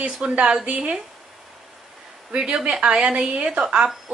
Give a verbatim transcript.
teaspoon डाल दी है, video में आया नहीं है तो आप